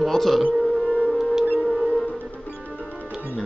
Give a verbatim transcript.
Water.